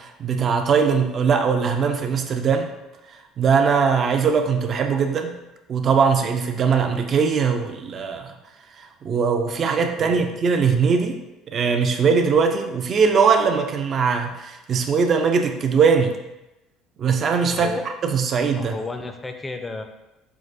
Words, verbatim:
بتاع تايلاند، لا ولا همام في امستردام. ده انا عايز اقول لك كنت بحبه جدا. وطبعا صعيدي في الجامعه الامريكيه وال... و- وفي حاجات تانية كتيره لهنيدي آه، مش في بالي دلوقتي. وفي اللي هو لما كان مع اسمه ايه ده، ماجد الكدواني. بس انا مش فاكر هو حاجه في الصعيد ده. هو انا فاكر